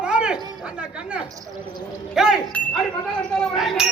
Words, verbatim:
அந்த கண்ணை ஏய் அடி பதல எடுத்தால